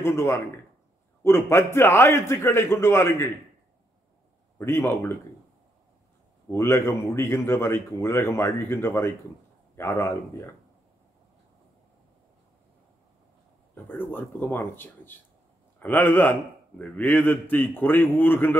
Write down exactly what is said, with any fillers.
கொண்டு வாருங்கள், ஒரு பத்து ஆயத்துக்களை கொண்டு வாருங்கள். முடியுமா உங்களுக்கு? உலகம் ஒழிகின்ற வரைக்கும், உலகம் அழிகின்ற வரைக்கும் யாராலும் முடியாது. எவ்வளவு அற்புதமான சேலஞ்ச். அதனால்தான் இந்த வேதத்தை குறை கூறுகின்ற